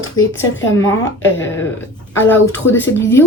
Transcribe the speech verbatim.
trouvez tout simplement euh, à l'outro de cette vidéo.